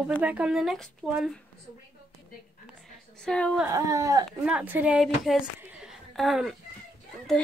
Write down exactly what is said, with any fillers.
We'll be back on the next one. So, uh, not today because, um,